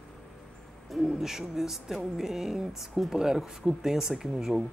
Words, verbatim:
Uh, deixa eu ver se tem alguém... Desculpa, galera, eu fico tenso aqui no jogo.